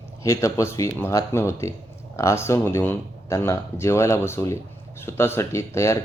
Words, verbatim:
हे तपस्वी महात्मे होते. आसन देऊन त्यांना जेवायला बसवले. स्वतःसाठी तयार